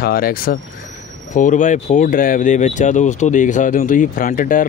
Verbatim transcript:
Thar x four by four drive दे विच आ दोस्तों, देख सकते हो तुसीं फ्रंट टायर